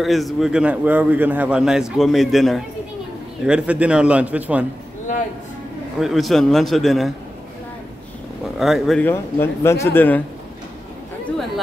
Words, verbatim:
Is we're gonna where are we gonna have our nice gourmet dinner? You ready for dinner or lunch? Which one? Lunch. Wh which one? Lunch or dinner? Lunch. All right, ready to go? Lunch, lunch or dinner? I'm doing lunch.